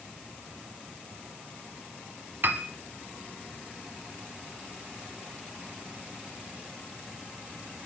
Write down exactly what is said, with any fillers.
(no speech)